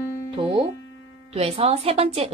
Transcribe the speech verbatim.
도, 도에서 세 번째